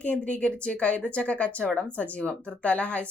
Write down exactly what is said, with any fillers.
കേന്ദ്രീകരിച്ച് കൈതച്ചക്ക കച്ചവടം സജീവം. തൃത്താല ഹൈസ്കൂൾ